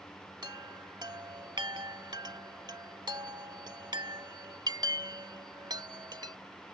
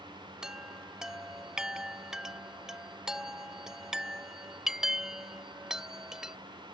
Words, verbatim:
(no speech)